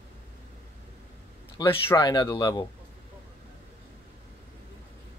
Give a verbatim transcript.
Let's try another level.